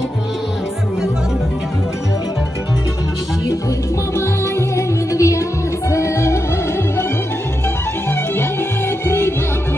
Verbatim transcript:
Și cât mă mai e în viață,